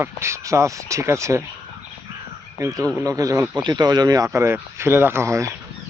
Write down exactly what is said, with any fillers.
চাষ ঠিক আছে, কিন্তু ওগুলোকে যখন পতিত জমি আকারে ফেলে রাখা হয়